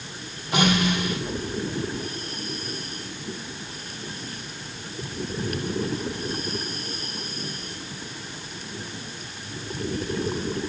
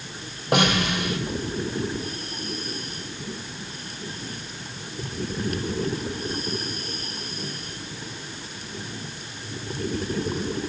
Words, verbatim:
(no speech)